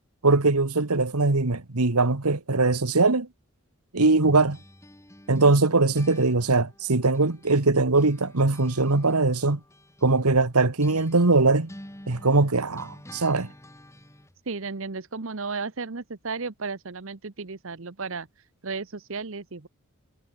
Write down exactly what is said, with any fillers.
porque yo uso el teléfono, es, dime, digamos que redes sociales y jugar. Entonces, por eso es que te digo, o sea, si tengo el, el que tengo ahorita, me funciona para eso, como que gastar quinientos dólares es como que, ah, ¿sabes? Sí, te entiendo. Es como no va a ser necesario para solamente utilizarlo para redes sociales y